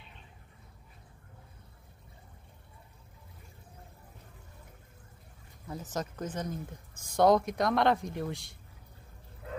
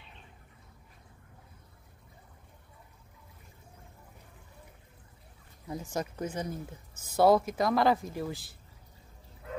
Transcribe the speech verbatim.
Olha só que coisa linda. O sol aqui tá uma maravilha hoje.